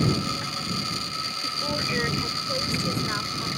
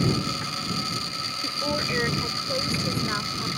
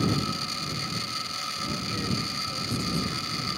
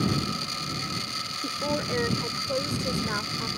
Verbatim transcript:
Before Eric had closed his mouth